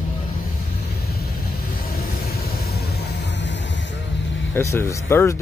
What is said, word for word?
This is Thursday.